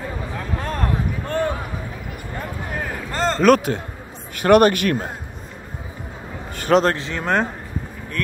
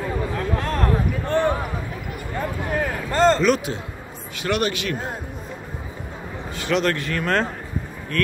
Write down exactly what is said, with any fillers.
Luty, środek zimy. Środek zimy.